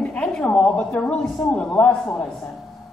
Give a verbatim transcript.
enter them all, but they're really similar, the last one I sent.